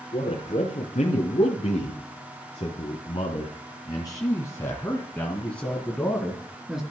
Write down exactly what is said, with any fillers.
What a dreadful thing it would be, said the mother, and she sat her down beside the daughter and